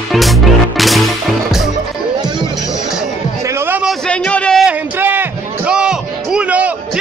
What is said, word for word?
¡Se lo damos, señores! ¡En tres, dos, uno!